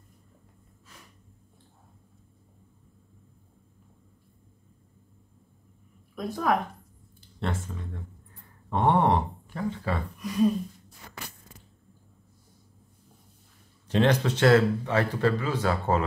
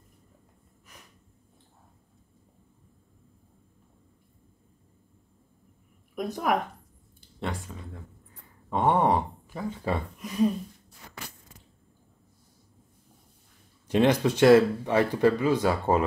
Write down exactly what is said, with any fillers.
Słyszałeś? Jasne, widzę. O, kiarka. Ce ne-ai spus ce ai tu pe bluză acolo?